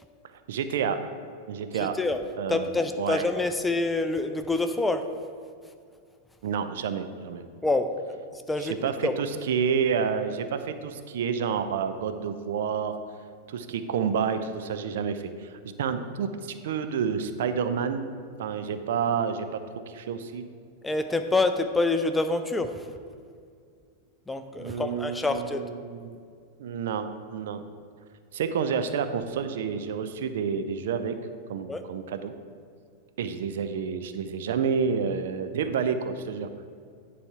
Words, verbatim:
G T A. G T A. G T A. T'as, Euh, t'as- t'as ouais. jamais essayé le, de God of War? Non, jamais, jamais. Wow, c'est un jeu J'ai pas coup de fait cœur. tout ce qui est, euh, j'ai pas fait tout ce qui est genre euh, God of War, tout ce qui est combat et tout ça, j'ai jamais fait. J'ai fait un tout petit peu de Spider-Man. Enfin, j'ai pas, j'ai pas trop kiffé aussi. Et t'aimes pas, t'aimes pas les jeux d'aventure? Donc, euh, comme Uncharted. Hmm, non, non. Tu sais, quand j'ai acheté la console, j'ai j'ai reçu des, des jeux avec comme, Ouais. comme cadeau. Et je les ai, je les ai jamais euh, déballés, quoi, je te jure.